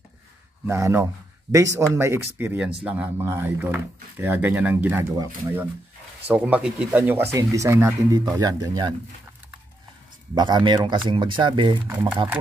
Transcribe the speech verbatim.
na ano, based on my experience lang ha mga idol. Kaya ganyan ang ginagawa ko ngayon. So kung makikita nyo kasi yung design natin dito, yan, ganyan. Baka meron kasing magsabi o makapunta